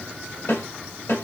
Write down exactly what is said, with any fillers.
(no speech)